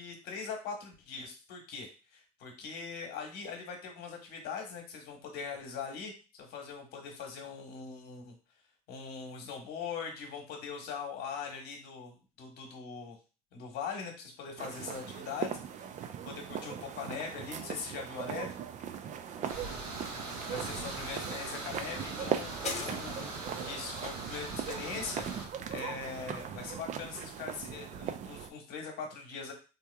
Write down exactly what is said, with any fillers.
de três a quatro dias. Por quê? Porque ali, ali vai ter algumas atividades, né, que vocês vão poder realizar ali. Vocês vão fazer, vão poder fazer um, um snowboard, vão poder usar a área ali do, do, do, do, do vale, né, para vocês poderem fazer essas atividades. Poder curtir um pouco a neve ali, não sei se você já viu a neve. Vai ser sua primeira experiência com a neve. Isso, a primeira experiência. É, vai ser bacana vocês ficarem uns três a quatro dias